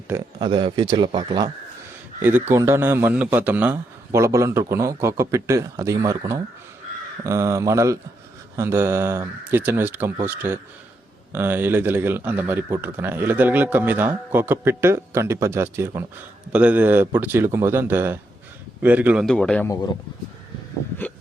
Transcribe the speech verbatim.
அதை ஃபியூச்சரில் பார்க்கலாம். இதுக்கு உண்டான மண் பார்த்தோம்னா பொல பொலன்னு இருக்கணும், கொக்கப்பிட்டு அதிகமாக இருக்கணும், மணல், அந்த கிச்சன் வேஸ்ட் கம்போஸ்ட்டு, இலைதலைகள் அந்த மாதிரி போட்டிருக்கிறேன். இலைதலைகள் கம்மி தான், கொக்கப்பிட்டு கண்டிப்பாக ஜாஸ்தி இருக்கணும். அப்போ தான் இது பிடிச்சி இழுக்கும்போது அந்த வேர்கள் வந்து உடையாமல் வரும்.